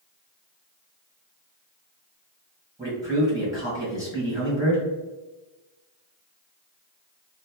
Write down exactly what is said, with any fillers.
Would it prove to be a copy of his Speedy Hummingbird?